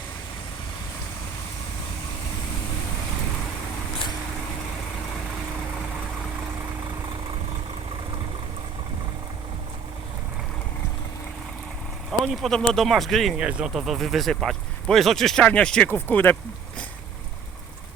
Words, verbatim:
A oni podobno do Mash Green jeżdżą to wy wysypać, bo jest oczyszczalnia ścieków, kurde.